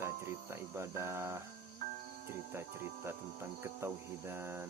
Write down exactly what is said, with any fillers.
cerita-cerita ibadah, cerita-cerita tentang ketauhidan,